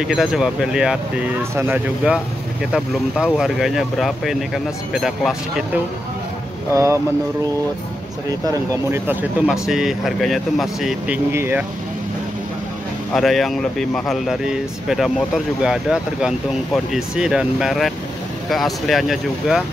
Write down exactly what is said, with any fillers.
Kita coba lihat di sana juga, kita belum tahu harganya berapa ini karena sepeda klasik itu uh, menurut cerita dan komunitas itu masih harganya itu masih tinggi ya. Ada yang lebih mahal dari sepeda motor juga ada, tergantung kondisi dan merek keasliannya juga.